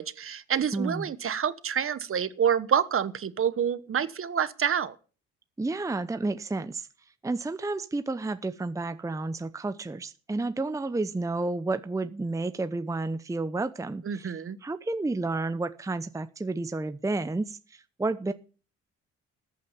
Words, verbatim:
and is Hmm. willing to help translate or welcome people who might feel left out. Yeah, that makes sense. And sometimes people have different backgrounds or cultures, and I don't always know what would make everyone feel welcome. Hmm. How can we learn what kinds of activities or events work best?